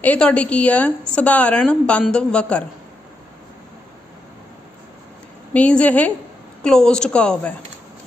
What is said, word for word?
ਇਹ ਤੁਹਾਡੀ ਕੀ ਆ ਸਧਾਰਨ ਬੰਦ ਵਕਰ मीनस ये क्लोज्ड कर्व है।